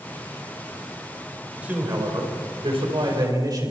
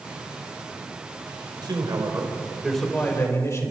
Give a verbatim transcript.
Two, however, their supply of ammunition